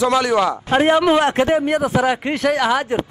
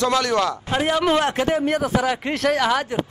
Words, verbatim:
Soomaaliya. Aryamuhu akademiyada saraakiishay ahaa jirta.